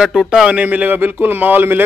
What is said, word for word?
टूटा नहीं मिलेगा, बिल्कुल माल मिलेगा।